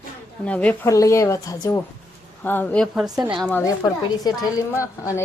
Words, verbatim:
અને વેફર લઈ આવ્યા હતા. જુઓ, હા વેફર છે ને, આમાં વેફર પડી છે થેલીમાં અને